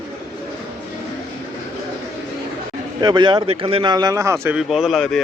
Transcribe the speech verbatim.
ਇਹ ਬਾਜ਼ਾਰ ਦੇਖਣ ਦੇ ਨਾਲ ਨਾਲ ਹਾਸੇ ਵੀ ਬਹੁਤ ਲੱਗਦੇ ਆ।